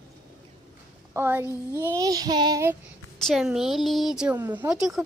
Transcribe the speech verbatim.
और ये है चमेली जो बहुत ही खूब